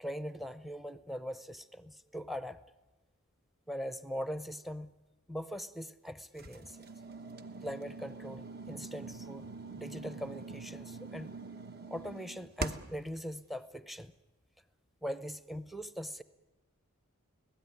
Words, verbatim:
trained the human nervous systems to adapt, whereas modern system buffers these experiences. Climate control, instant food, digital communications, and automation as reduces the friction. While this improves the